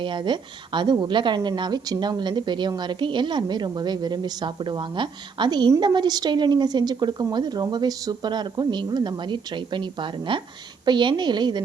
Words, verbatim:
கிடையாது. அது உருளைக்கிழங்குனாவே சின்னவங்கலேருந்து பெரியவங்க வரைக்கும் எல்லாருமே ரொம்பவே விரும்பி சாப்பிடுவாங்க. அது இந்த மாதிரி ஸ்டைலில் நீங்கள் செஞ்சு கொடுக்கும்போது ரொம்பவே சூப்பராக இருக்கும். நீங்களும் இந்த மாதிரி ட்ரை பண்ணி பாருங்கள். இப்போ எண்ணெயில் இது